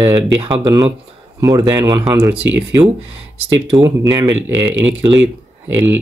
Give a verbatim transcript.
بيحضر not more than one hundred سي اف يو. ستيب two بنعمل انيكيوليت